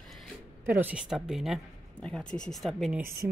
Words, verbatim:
però si sta bene, ragazzi, si sta benissimo.